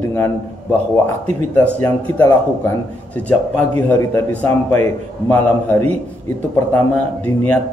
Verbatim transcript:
dengan bahwa aktivitas yang kita lakukan sejak pagi hari tadi sampai malam hari itu pertama diniat